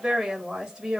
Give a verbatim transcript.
Very unwise to be